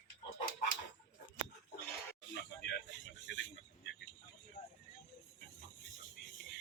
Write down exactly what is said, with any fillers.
Una sabía, una sabía que